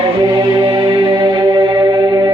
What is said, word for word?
(no speech)